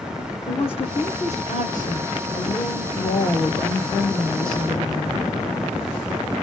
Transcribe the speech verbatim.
It was the painter's accent, a little drawled unfriendliness in the manner.